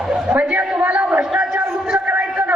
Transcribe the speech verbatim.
म्हणजे तुम्हाला भ्रष्टाचार मुक्त करायचं